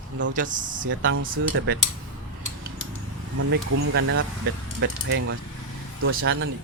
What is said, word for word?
เราจะเสียตังค์ซื้อแต่เบ็ดมันไม่คุ้มกันนะครับเบ็ดเบ็ดแพงกว่าตัวชาร์จนั่นอีก